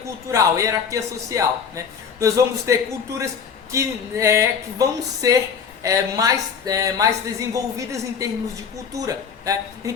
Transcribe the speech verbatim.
cultural, hierarquia social, né? Nós vamos ter culturas que, é, que vão ser é, mais, é, mais desenvolvidas em termos de cultura, né?